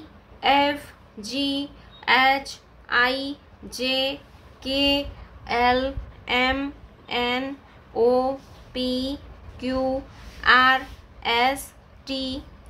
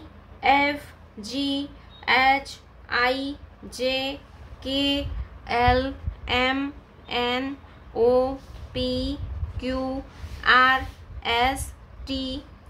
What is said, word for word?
F G H I J K L M N O P Q R S T